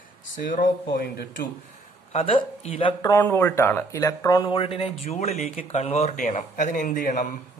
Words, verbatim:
Zero point two. അത് electron volt ആണ്. Electron വോൾട്ടിനെ ജൂളിലേക്ക് convert ചെയ്യണം. അതിന് എന്ത് ചെയ്യണം?